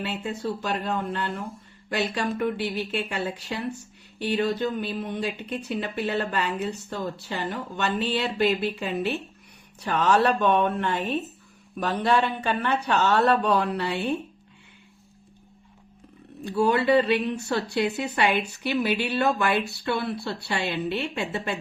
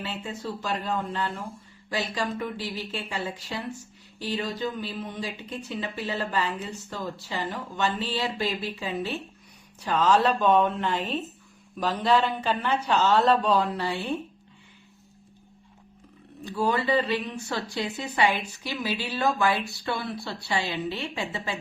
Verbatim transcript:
నేనైతే సూపర్గా ఉన్నాను. Welcome to డివికే collections. ఈరోజు మీ ముంగటికి చిన్నపిల్లల బ్యాంగిల్స్తో వచ్చాను. వన్ ఇయర్ బేబీకి అండి. చాలా బాగున్నాయి, బంగారం కన్నా చాలా బాగున్నాయి. గోల్డ్ రింగ్స్ వచ్చేసి సైడ్స్కి మిడిల్లో వైట్ స్టోన్స్ వచ్చాయండి, పెద్ద పెద్ద